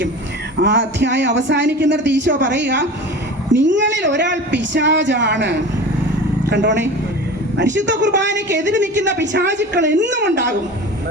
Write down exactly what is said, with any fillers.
ആ അധ്യായം അവസാനിക്കുന്നിടത്ത് ഈശോ പറയുക, നിങ്ങളിൽ ഒരാൾ പിശാചാണ്. കണ്ടോണേ, പരിശുദ്ധ കുർബാനയ്ക്ക് എതിര് നിൽക്കുന്ന പിശാചുക്കൾ എന്നും ഉണ്ടാകും.